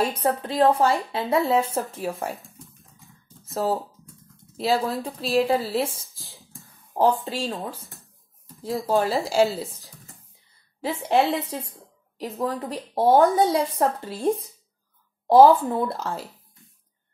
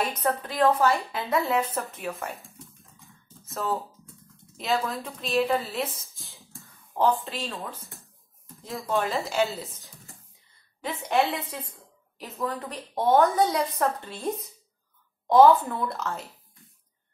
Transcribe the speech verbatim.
right subtree of I and the left subtree of I. So we are going to create a list of tree nodes which is called as L list. This L list is, is going to be all the left subtrees of node I.